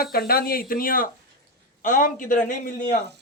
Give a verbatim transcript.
ਕੰਡਾਂ ਦੀਆਂ ਇਤਨੀਆਂ ਆਮ ਕਿਧਰ नहीं मिलनियां